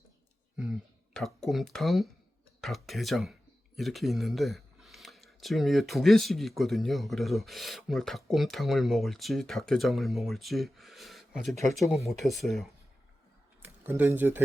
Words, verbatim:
음, 닭곰탕, 닭게장 이렇게 있는데 지금 이게 두 개씩 있거든요. 그래서 오늘 닭곰탕을 먹을지 닭게장을 먹을지 아직 결정은 못했어요. 근데 이제